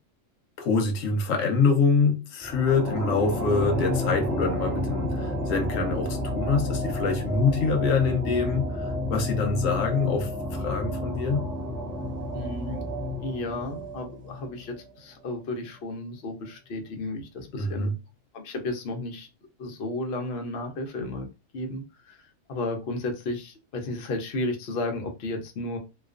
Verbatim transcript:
positiven Veränderungen führt im Laufe der Zeit, wo du dann mal mit denselben Kindern auch zu tun hast, dass die vielleicht mutiger werden in dem, was sie dann sagen auf Fragen von dir? Hm, ja, habe habe ich jetzt also, würde ich schon so bestätigen, wie ich das bisher Mhm. mitbekommen habe. Ich habe jetzt noch nicht so lange Nachhilfe immer gegeben, aber grundsätzlich weiß nicht, ist halt schwierig zu sagen, ob die jetzt nur